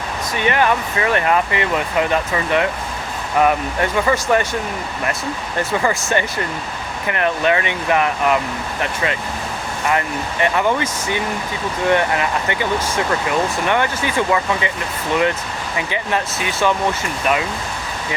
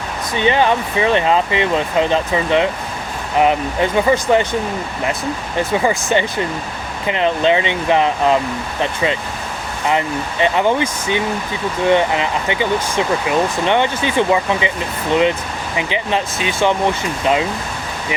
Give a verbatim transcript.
So yeah, I'm fairly happy with how that turned out. Um, it was my first lesson, lesson? It's my first session kind of learning that um, that trick. And it, I've always seen people do it and I, I think it looks super cool. So now I just need to work on getting it fluid and getting that seesaw motion down.